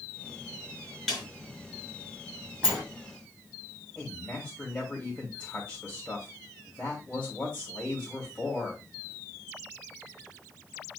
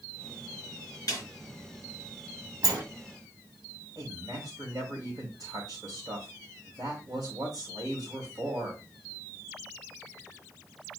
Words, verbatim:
A master never even touched the stuff. That was what slaves were for.